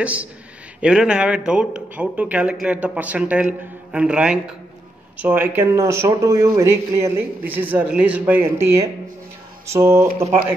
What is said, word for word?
Yes, everyone have a doubt how to calculate the percentile and rank. So I can show to you very clearly. This is uh, released by N T A. So the